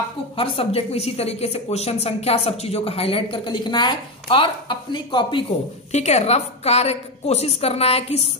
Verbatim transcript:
आपको हर सब्जेक्ट में इसी तरीके से क्वेश्चन संख्या सब चीजों को हाईलाइट करके लिखना है और अपनी कॉपी को, ठीक है, रफ कार्य कोशिश करना है कि